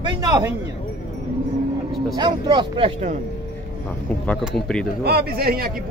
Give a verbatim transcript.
Bem novinha. É um troço prestando. Ah, com vaca comprida, viu? Olha a bezerrinha aqui.